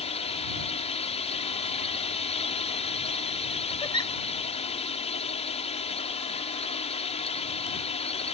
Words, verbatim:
(no speech)